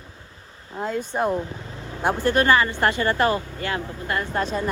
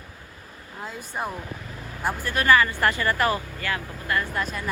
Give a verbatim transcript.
Ayos na oh. Tapos ito na, Anastasia na to. Yan, papunta Anastasia na.